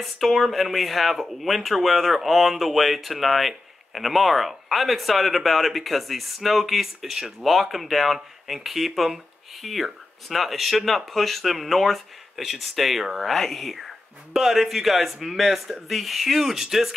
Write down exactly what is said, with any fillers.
storm, and we have winter weather on the way tonight and tomorrow. I'm excited about it because these snow geese, it should lock them down and keep them here. It's not, it should not push them north. They should stay right here. But if you guys missed the huge discount